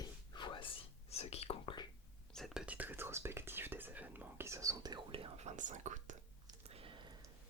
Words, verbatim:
Et voici ce qui conclut cette petite rétrospective des événements qui se sont déroulés un vingt-cinq août.